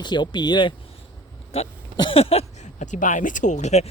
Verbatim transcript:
เขียวปีเลยก็ อธิบายไม่ถูกเลย